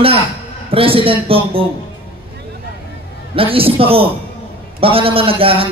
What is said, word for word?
na, President Bongbong. Nag-isip ako, baka naman naghahan